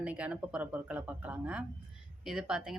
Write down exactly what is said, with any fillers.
இன்றைக்கி அனுப்ப போகிற பொருட்களை பார்க்கலாங்க. இது பார்த்திங்கன்னா